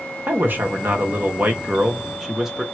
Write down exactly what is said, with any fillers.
I wish I were not a little white girl," she whispered.